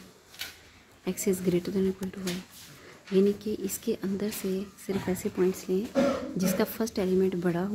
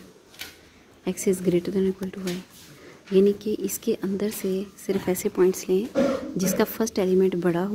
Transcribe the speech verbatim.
x is greater than equal to Y, यानी कि इसके अंदर से सिर्फ ऐसे पॉइंट्स लें जिसका फर्स्ट एलिमेंट बड़ा हो